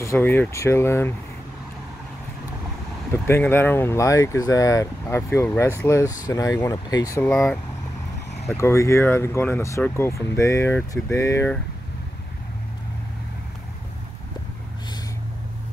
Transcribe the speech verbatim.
So we're chilling. The thing that I don't like is that I feel restless and I want to pace a lot. Like over here, I've been going in a circle from there to there.